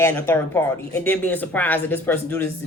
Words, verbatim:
and a third party, and then being surprised that this person do this